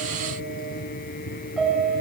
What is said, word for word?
(no speech)